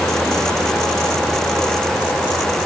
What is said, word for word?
(no speech)